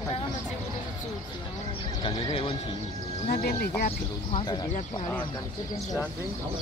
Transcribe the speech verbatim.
他们几乎都是柱子，然后感觉可以问题。那边比较黄色比较漂亮，这边的。